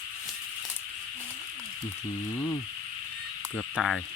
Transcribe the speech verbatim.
เกือบตาย